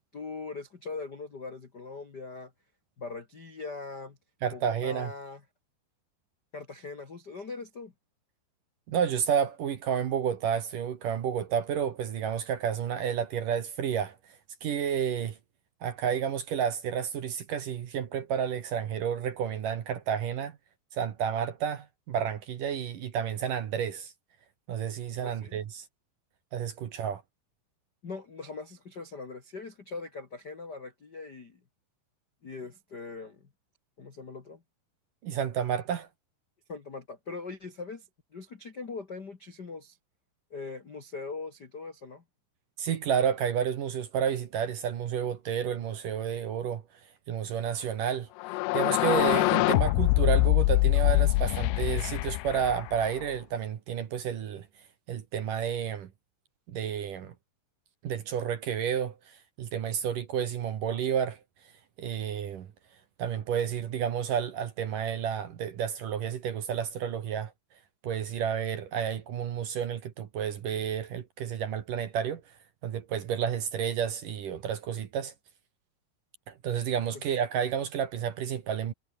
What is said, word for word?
Tú he escuchado de algunos lugares de Colombia, Barranquilla, Cartagena. Bogotá, Cartagena, justo. ¿Dónde eres tú? No, yo estaba ubicado en Bogotá, estoy ubicado en Bogotá, pero pues digamos que acá es una, eh, la tierra es fría. Es que acá digamos que las tierras turísticas y siempre para el extranjero recomiendan Cartagena, Santa Marta, Barranquilla y, y también San Andrés. No sé si San Ok. Andrés has escuchado. No, no, jamás he escuchado de San Andrés. Sí había escuchado de Cartagena, Barranquilla y, y este, ¿cómo se llama el otro? ¿Y Santa Marta? Santa Marta. Pero oye, ¿sabes? Yo escuché que en Bogotá hay muchísimos eh, museos y todo eso, ¿no? Sí, claro, acá hay varios museos para visitar. Está el Museo de Botero, el Museo de Oro, el Museo Nacional. Digamos que en tema cultural, Bogotá tiene varias, bastantes sitios para, para ir. El- también tiene pues el, el tema de, de, del Chorro de Quevedo, el tema histórico de Simón Bolívar. eh, También puedes ir, digamos, al, al tema de la de, de astrología. Si te gusta la astrología, puedes ir a ver, hay hay como un museo en el que tú puedes ver el que se llama el planetario, donde puedes ver las estrellas y otras cositas. Entonces, digamos Es- que acá, digamos que la pieza principal en